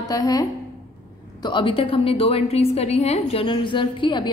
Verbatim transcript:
आता है। तो अभी तक हमने दो एंट्रीज करी हैं जर्नल रिजर्व की। अभी